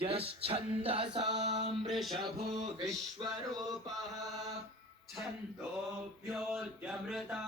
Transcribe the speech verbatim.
यश्छन्दसां वृषभो विश्वरूपः छन्दोऽप्योऽयमृता